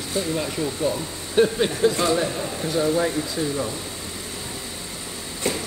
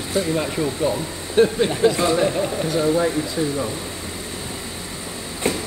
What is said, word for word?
Pretty much all gone because I, because I waited too long.